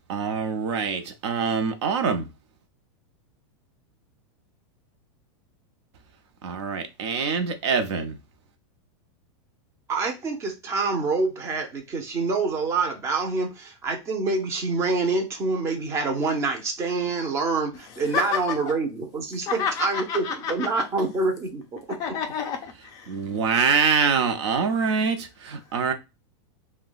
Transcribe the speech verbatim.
All right. Um, Autumn. All right. And Evan. I think it's Tom Ropat because she knows a lot about him. I think maybe she ran into him, maybe had a one-night stand, learned they're not on the radio. She spent time with him, but not on the radio. Wow. All right. All right.